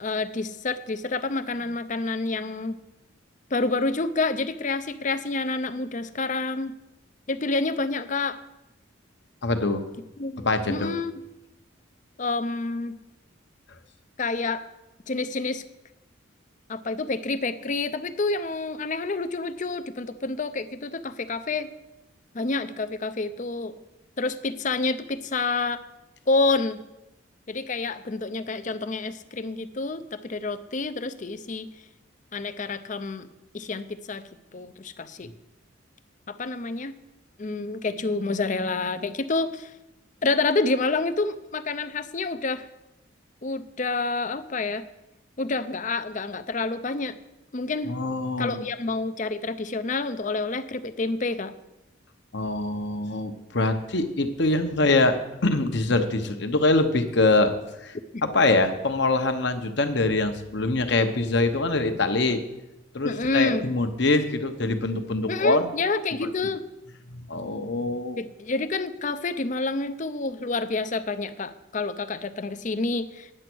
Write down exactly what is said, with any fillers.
uh, dessert, dessert apa makanan-makanan yang baru-baru juga. Jadi kreasi-kreasinya anak-anak muda sekarang. Ya pilihannya banyak, Kak. Apa tuh? Gitu. Apa aja tuh? Hmm, um, kayak jenis-jenis apa itu bakery-bakery, tapi itu yang aneh-aneh lucu-lucu dibentuk-bentuk kayak gitu tuh, kafe-kafe banyak di kafe-kafe itu. Terus pizzanya itu pizza cone, jadi kayak bentuknya kayak contohnya es krim gitu tapi dari roti, terus diisi aneka ragam isian pizza gitu, terus kasih apa namanya hmm, keju mozzarella kayak gitu. Rata-rata di Malang itu makanan khasnya udah udah apa ya udah nggak nggak nggak terlalu banyak. Mungkin oh. kalau yang mau cari tradisional untuk oleh-oleh keripik tempe, Kak. Oh, berarti itu yang kayak dessert-dessert itu kayak lebih ke apa ya, pengolahan lanjutan dari yang sebelumnya. Kayak pizza itu kan dari Itali, terus mm-hmm. kayak dimodif gitu jadi bentuk-bentuk mm-hmm. pot. Ya kayak gitu. Oh. Jadi kan kafe di Malang itu luar biasa banyak, Kak. Kalau Kakak datang ke sini